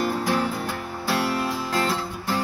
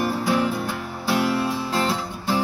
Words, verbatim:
(no speech)